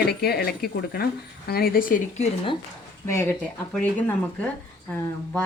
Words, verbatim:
ഇടയ്ക്ക് ഇളക്കി കൊടുക്കണം. അങ്ങനെ ഇത് ശരിക്കും ഇരുന്ന് വേകട്ടെ. അപ്പോഴേക്കും നമുക്ക്